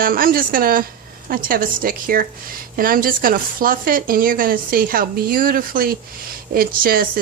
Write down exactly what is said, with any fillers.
Um, I'm just going to, I have a stick here, and I'm just going to fluff it, and you're going to see how beautifully it just